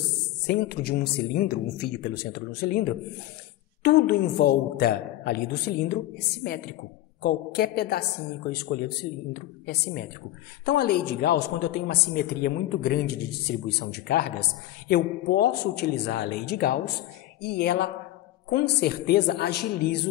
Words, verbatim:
centro de um cilindro, um fio pelo centro de um cilindro, tudo em volta ali do cilindro é simétrico. Qualquer pedacinho que eu escolher do cilindro é simétrico. Então, a lei de Gauss, quando eu tenho uma simetria muito grande de distribuição de cargas, eu posso utilizar a lei de Gauss e ela, com certeza, agiliza